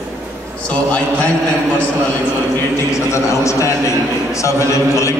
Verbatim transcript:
So I thank them personally for creating such an outstanding surveillance collective.